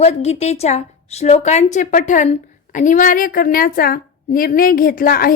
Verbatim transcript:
भगवद्गीतेच्या श्लोकांचे पठण अनिवार्य करण्याचा निर्णय घेतला आहे.